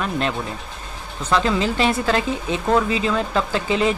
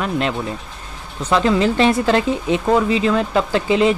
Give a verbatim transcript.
न बोलें। तो साथियों मिलते हैं इसी तरह की एक और वीडियो में, तब तक के लिए